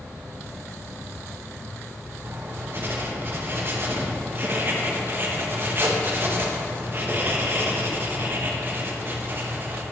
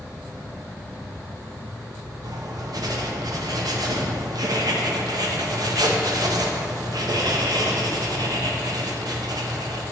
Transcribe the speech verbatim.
(no speech)